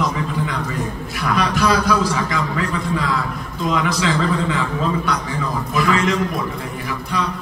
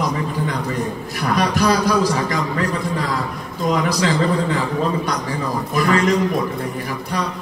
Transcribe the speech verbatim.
เราไม่พัฒนาตัวเองถ้าถ้าถ้าอุตสาหกรรมไม่พัฒนาตัวนักแสดงไม่พัฒนาผมว่ามันตัดแน่นอนเพราะด้วยเรื่องบทอะไรอย่างเงี้ยครับถ้า